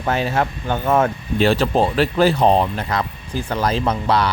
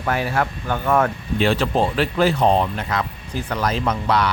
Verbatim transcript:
ไปนะครับแล้วก็เดี๋ยวจะโปะด้วยกล้วยหอมนะครับที่สไลด์บางๆ